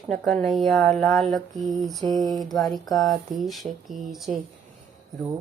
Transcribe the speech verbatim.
કૃષ્ણ કનૈયા લાલ કી જય, દ્વારિકાધીશ કી જય।